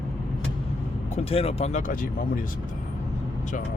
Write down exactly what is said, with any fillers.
컨테이너 반납까지 마무리했습니다. 자,